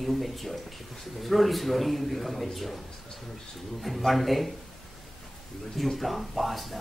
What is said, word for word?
you mature. Slowly, slowly you become mature. And one day you pass the